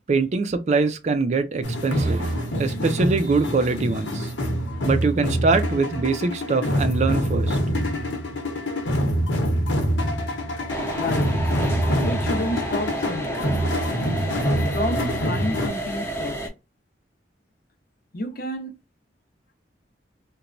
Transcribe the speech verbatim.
Painting supplies can get expensive, especially good quality ones. But you can start with basic stuff and learn first. Right. We shouldn't stop somewhere. From trying something out, you can